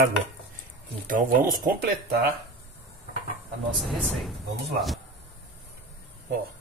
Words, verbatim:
água. Então vamos completar a nossa receita. Vamos lá. Ó,